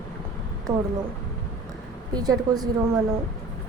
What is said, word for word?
तोड़ लो, P Z को zero मानो,